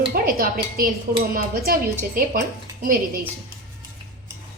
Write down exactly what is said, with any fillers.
પડે તો આપણે તેલ થોડું આમાં બચાવ્યું છે તે પણ ઉમેરી દઈશું.